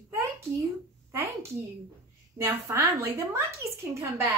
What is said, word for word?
Thank you. Thank you. Now finally the monkeys can come back.